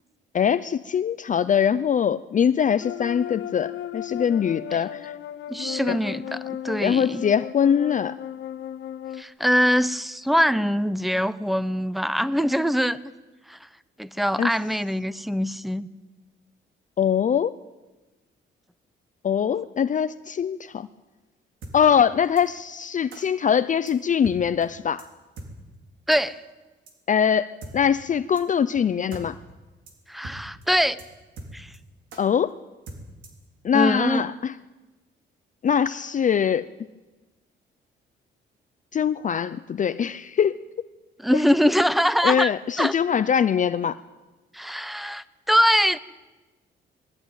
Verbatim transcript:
哎，是清朝的，然后名字还是三个字，还是个女的，是个然女的，然后对，结婚了。呃，算结婚吧，就是比较呃，暧昧的一个信息。哦哦，那他是清朝。哦，那他是清朝的电视剧里面的是吧？对呃，那是宫斗剧里面的吗？对，哦，嗯，那那是甄嬛不对。呃，是《甄嬛传》里面的吗？对